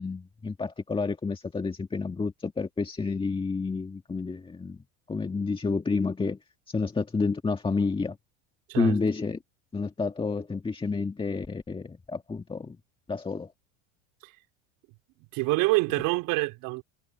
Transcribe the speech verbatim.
Mhmm, in particolare come è stato ad esempio in Abruzzo per questioni di come dire, come dicevo prima che sono stato dentro una famiglia. Qui Certo. invece sono stato semplicemente, appunto, da solo. Ti volevo interrompere da un